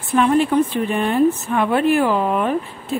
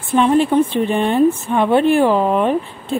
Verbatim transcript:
Assalamu alaikum students, how are you all?